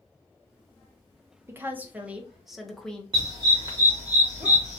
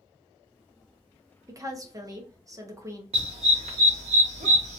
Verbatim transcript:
Because, Philippe, said the Queen.